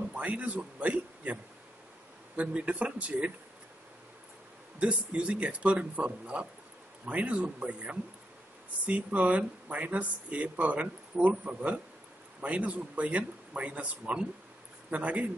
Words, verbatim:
minus one by m. When we differentiate this using x power n formula, minus one by m, c power n minus a power n whole power minus one by n minus one. Then again